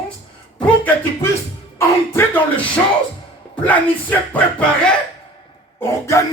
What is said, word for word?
pour que tu puisses entrer dans les choses planifiées, préparées, organisées.